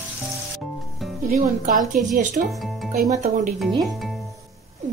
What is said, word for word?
ಇಲ್ಲಿ ಒಂದು ಕಾಲ್ ಕೆಜಿ ಅಷ್ಟು ಕೈಮಾ ತಗೊಂಡಿದ್ದೀನಿ.